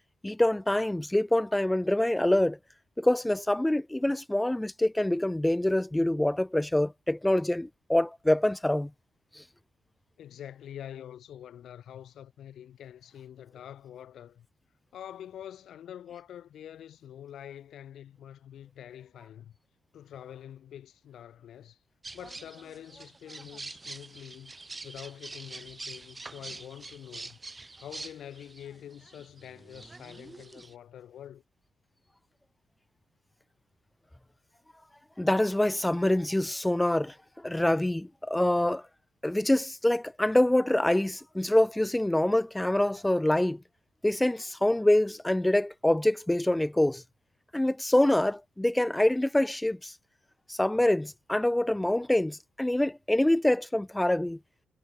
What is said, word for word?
Eat on time, sleep on time, and remain alert. Because in a submarine, even a small mistake can become dangerous due to water pressure, technology, and or weapons around. Exactly, I also wonder how submarine can see in the dark water. Uh, because underwater there is no light and it must be terrifying to travel in pitch darkness. But submarines still move smoothly without hitting anything. So I want to know how they navigate in such dangerous silent underwater world. That is why submarines use sonar, Ravi, uh, which is like underwater eyes. Instead of using normal cameras or light, they send sound waves and detect objects based on echoes. And with sonar, they can identify ships, submarines, underwater mountains, and even enemy threats from far away.